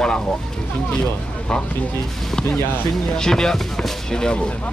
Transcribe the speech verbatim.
我哪货？熏鸡哦。啊？熏鸡、熏鸭、熏鸭、熏鸭、熏鸭无。